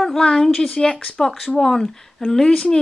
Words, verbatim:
Lounge is the Xbox One, and losing